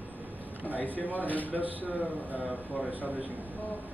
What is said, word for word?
I C M R helped us uh, for establishing. Oh.